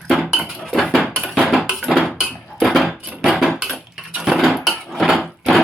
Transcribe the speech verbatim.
(no speech)